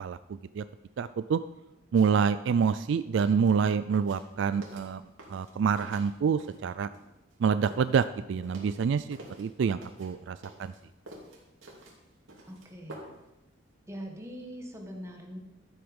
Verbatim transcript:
kepalaku gitu ya ketika aku tuh mulai emosi dan mulai meluapkan, eee eee, kemarahanku secara meledak-ledak gitu ya. Nah biasanya sih seperti itu yang aku rasakan sih. Oke. Jadi sebenarnya